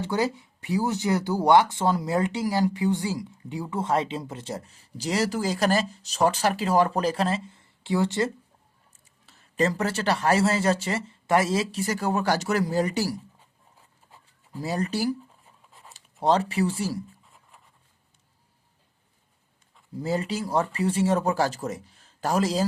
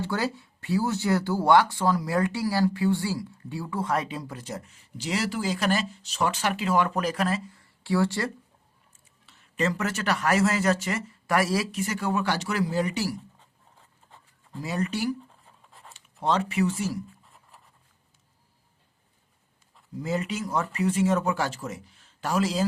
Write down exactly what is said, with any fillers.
করে ফিউজ যেহেতু works on melting and fusing due to high temperature, যেহেতু এখানে শর্ট সার্কিট হওয়ার ফলে এখানে কি হচ্ছে টেম্পারেচারটা হাই হয়ে যাচ্ছে, তাই এ কিসের উপর কাজ করে melting melting or fusing melting or fusing এর উপর কাজ করে। তাহলে